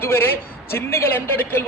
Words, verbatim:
ഇതുവരെ ജിന്നുകൾ എന്റെ അടുക്കൽ